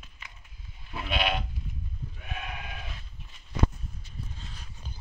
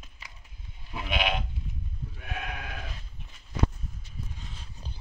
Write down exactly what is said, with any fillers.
Nah.